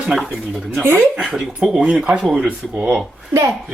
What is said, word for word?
나기 때문이거든요. 에? 그리고 복 오이는 가시 오일을 쓰고 네.